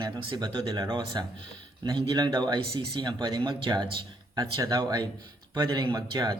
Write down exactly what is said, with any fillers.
natong si Bato de la Rosa na hindi lang daw I C C ang pwedeng mag-judge at siya daw ay pwede rin mag-judge.